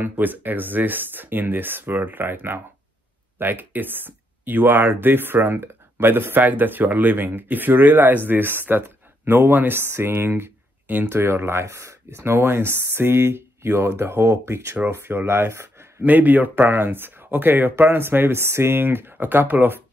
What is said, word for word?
which exists in this world right now. Like, it's, you are different by the fact that you are living. If you realize this, that no one is seeing into your life, if no one see your the whole picture of your life, maybe your parents, okay, your parents may be seeing a couple of